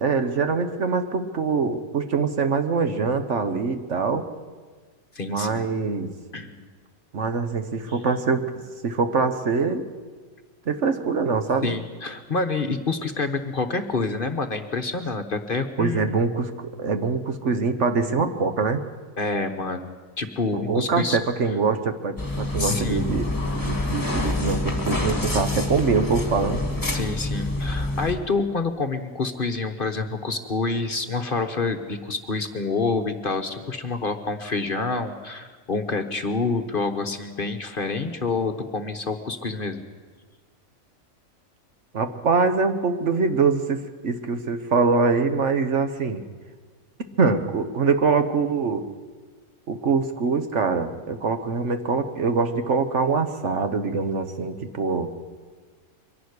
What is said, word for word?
É, ele geralmente fica mais por, por- costuma ser mais uma janta ali e tal, Sim, sim. mas, mas assim, se for pra ser, se for pra ser, tem frescura não, sabe? Sim. Mano, e, e cuscuz cai bem com qualquer coisa, né, mano? É impressionante. Até com. Pois é, bom um cuscu, é bom um cuscuzinho pra descer uma coca, né? É, mano. Tipo, Um um bom café cuscuz. pra quem gosta, pra, pra quem gosta de, Sim, de, de comer um cuscuzinho com café, combina, o povo falando. sim, sim. Aí tu, quando come um cuscuzinho, por exemplo, cuscuz, uma farofa de cuscuz com ovo e tal, tu costuma colocar um feijão, ou um ketchup, ou algo assim bem diferente, ou tu come só o cuscuz mesmo? Rapaz, é um pouco duvidoso isso isso que você falou aí, mas assim, quando eu coloco o, o cuscuz, cara, eu coloco realmente, colo- eu gosto de colocar um assado, digamos assim, tipo.